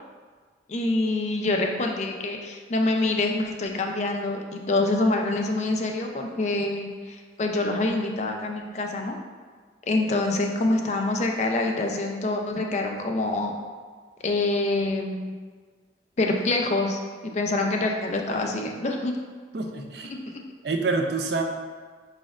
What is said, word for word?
Y yo respondí que no me mires, me estoy cambiando. Y todos se tomaron eso muy en serio porque pues yo los había invitado acá a mi casa, ¿no? Entonces, como estábamos cerca de la habitación, todos se quedaron como eh, perplejos y pensaron que en realidad lo estaba haciendo. Ey, pero tú sabes.